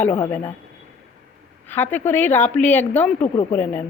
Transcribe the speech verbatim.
ভালো হবে না। হাতে করেই রাফলি একদম টুকরো করে নেন।